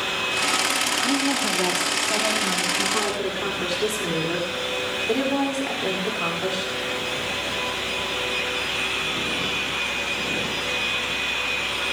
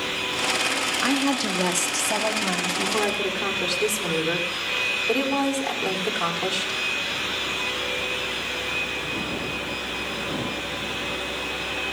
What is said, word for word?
I had to rest seven times before I could accomplish this maneuver, but it was at length accomplished.